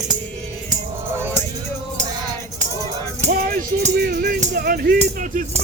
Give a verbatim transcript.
Why should we linger and heed not his